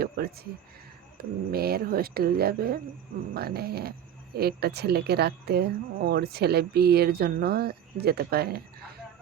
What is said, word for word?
করছি। তো মেয়ের হোস্টেল যাবে, মানে একটা ছেলেকে রাখতে, ওর ছেলে বিয়ের জন্য যেতে পারে।